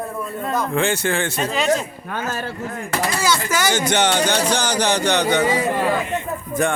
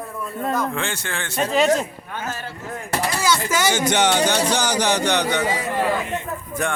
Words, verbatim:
হয়েছে হয়েছে যা যা যা যা যা যা